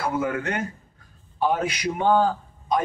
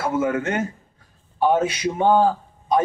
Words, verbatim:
ayakkabılarını arşıma